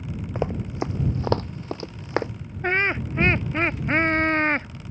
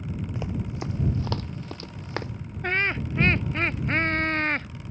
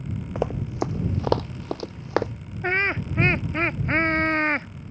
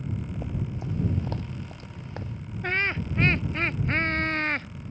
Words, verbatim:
(no speech)